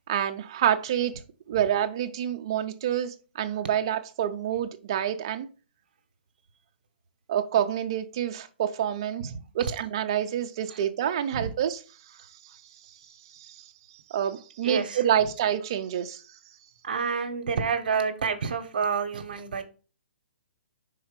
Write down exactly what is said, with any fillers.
and heart rate variability monitors and mobile apps for mood, diet, and uh, cognitive performance, which analyzes this data and help us uh, make the Yes. lifestyle changes. And there are uh, types of uh, human bike